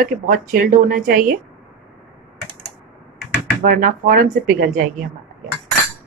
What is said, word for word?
कि बहुत चिल्ड होना चाहिए, वरना फ़ौरन से पिघल जाएगी हमारा गैस।